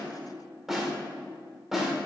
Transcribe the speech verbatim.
(no speech)